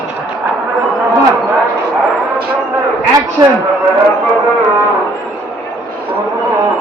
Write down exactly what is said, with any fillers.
Action!